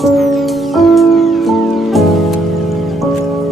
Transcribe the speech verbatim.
(no speech)